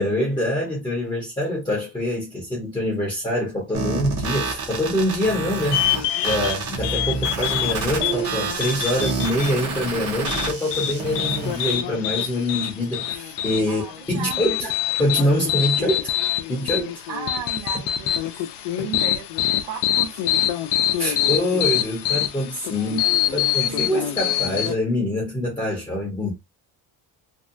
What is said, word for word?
É verdade, teu aniversário. Tu acha que eu ia esquecer do teu aniversário? Faltando um dia. Faltando um dia não, né? Já, daqui a pouco quase meia-noite, falta três horas e meia aí para meia-noite, então falta bem menos de um dia aí para mais um ano de vida. E vinte e oito, continuamos com vinte e oito? vinte e oito? Ai, ai, eu não curti mesmo. quatro ponto cinco, então, Oi, Deus, quatro ponto cinco. quatro ponto cinco é capaz, né? Menina, tu ainda tá jovem,